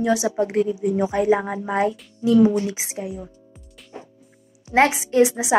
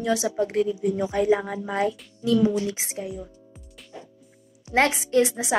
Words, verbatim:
nyo sa pagre-review nyo, kailangan may mnemonics kayo. Next is, nasa